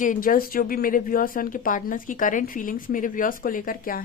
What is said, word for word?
Angels जो भी मेरे व्यूअर्स हैं उनके पार्टनर्स की करंट फीलिंग्स मेरे व्यूअर्स को लेकर क्या है।